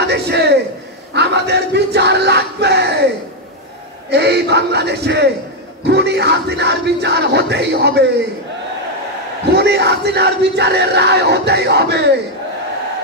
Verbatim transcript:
বাংলাদেশে আমাদের বিচার লাগবে। এই বাংলাদেশে খুনি হাসিনার বিচার হতেই হবে, খুনি হাসিনার বিচারের রায় হতেই হবে।